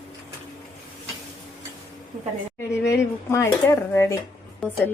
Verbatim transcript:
ఇంకా వేడి వేడి ఉప్మా అయితే రెడీ. దోశలు